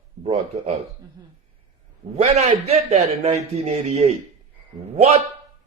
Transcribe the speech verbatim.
brought to us. Mm-hmm. When I did that in nineteen eighty-eight, what